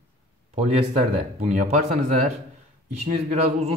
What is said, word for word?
Polyesterde bunu yaparsanız eğer işiniz biraz uzun